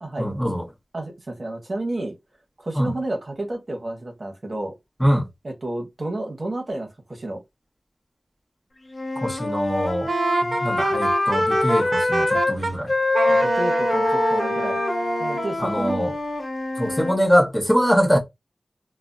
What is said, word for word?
あ、はうん、い。どうぞ。あ、すすいません。あの、ちなみに、腰のうん。骨が欠けたっていうお話だったんですけど、うん。えっと、どの、どのあたりなんですか、腰の。腰の、なんだ、えっと、尾てい骨のちょっと上ぐらい。あ、尾てい骨のちょっと上ぐらい。えーで、そあこの、の、そう、背骨があって、背骨がかけたい。